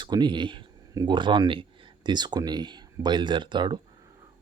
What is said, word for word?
తీసుకుని గుర్రాన్ని తీసుకుని బయలుదేరతాడు.